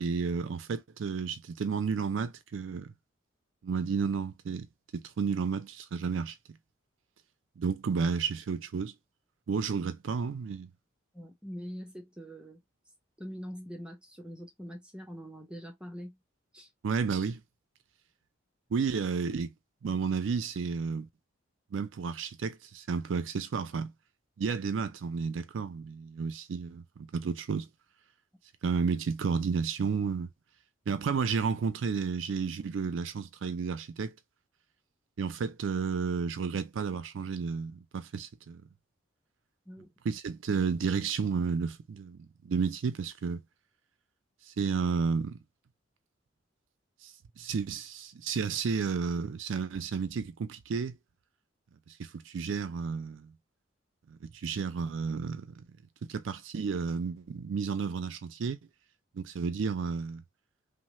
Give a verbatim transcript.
Et euh, en fait, euh, j'étais tellement nul en maths que on m'a dit non, non, t'es, t'es trop nul en maths, tu seras jamais architecte. Donc, bah, j'ai fait autre chose. Bon, je regrette pas, hein, mais Ouais. Mais il y a cette, euh, cette dominance des maths sur les autres matières, on en a déjà parlé. ouais, bah oui. Oui, euh, et bah, à mon avis, c'est euh, même pour architecte, c'est un peu accessoire. Enfin, il y a des maths, on est d'accord, mais il y a aussi euh, enfin, plein d'autres choses. C'est quand même un métier de coordination. euh. Mais après, moi, j'ai rencontré, des- j'ai j'ai eu le- la chance de travailler avec des architectes. Et en fait, euh, je regrette pas d'avoir changé de, pas fait cette, euh, Oui. pris cette euh, direction euh, de, de- de métier parce que c'est euh, c'est c'est assez, euh, c'est un, c'est un métier qui est compliqué euh, parce qu'il faut que tu gères, euh, euh, tu gères euh, toute la partie euh, mise en œuvre d'un chantier. Donc ça veut dire euh,